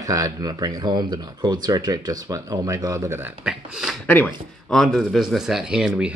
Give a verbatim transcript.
iPad, did not bring it home, did not code search it, just went, oh my god, look at that, bang. Anyway, on to the business at hand. We